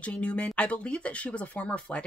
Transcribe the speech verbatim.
Jane Newman, I believe that she was a former flight